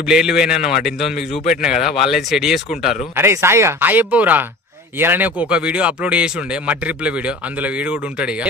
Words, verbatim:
బ్లేడ్లు పోయినా అన్నమాట. ఇంత మీకు చూపెట్టినా కదా, వాళ్ళైతే సెట్ చేసుకుంటారు. అరే సాయిగా హాయ్ చెప్పవురా, ఇలా ఒక వీడియో అప్లోడ్ చేసి ఉండే మా ట్రిప్ లో వీడియో, అందులో వీడియో కూడా ఉంటాడు. ఇక